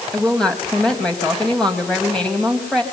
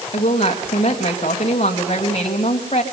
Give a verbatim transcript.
I will not torment myself any longer by remaining among friends.